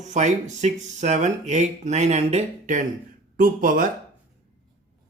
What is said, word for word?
five, six, seven, eight, nine and ten. two power